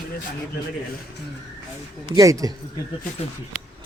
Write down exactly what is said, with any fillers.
सांगितलेलं घ्यायला घ्या इथे.